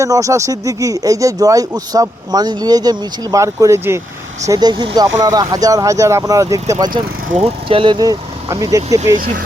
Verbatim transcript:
নওশাদ সিদ্দিকী এই যে জয় উৎসব মানে নিয়ে যে মিছিল বার করেছে সেটাই কিন্তু আপনারা হাজার হাজার আপনারা দেখতে পাচ্ছেন, বহুত চ্যানেলে আমি দেখতে পেয়েছি।